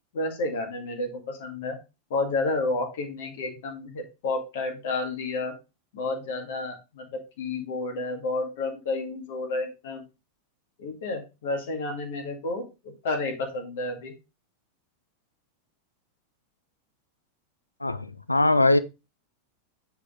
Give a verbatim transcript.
वैसे गाने मेरे को पसंद है। बहुत ज्यादा रॉकिंग नहीं कि एकदम हिप हॉप टाइप डाल दिया। बहुत ज्यादा मतलब कीबोर्ड है, बहुत ड्रम का यूज हो रहा है एकदम। ठीक है, वैसे गाने मेरे को उतना नहीं पसंद है अभी। हाँ हाँ भाई।